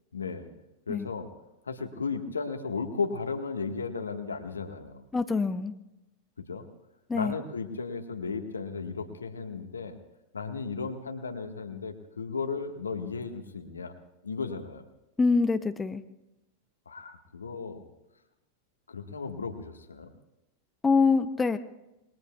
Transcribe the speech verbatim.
네. 네. 그래서 사실 그 입장에서 옳고 그름을 얘기해 달라는 게 아니잖아요. 맞아요. 그죠? 네. 나는 그 입장에서 내 입장에서 이렇게 했는데 나는 이런 판단을 해서 했는데 그거를 너 이해해 줄 수 있냐 이거잖아요. 음 네네네. 아 그거 그렇게 한번 물어보셨어요? 어 네.